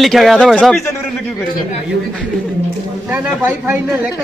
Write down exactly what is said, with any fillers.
लिखा गया था भाई साहब। ना ना भाई फाइनल है।